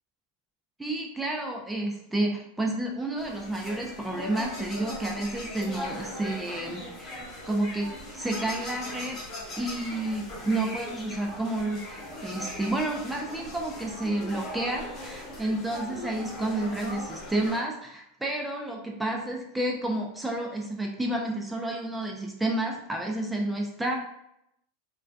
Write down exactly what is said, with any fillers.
Sí, claro, este, pues l- uno de los mayores problemas, te digo que a veces se, no, se, como que se cae la red y no podemos usar como, este, bueno, más bien como que se bloquean, entonces ahí es cuando entran de sistemas, pero lo que pasa es que como solo es efectivamente, solo hay uno de sistemas, a veces él no está.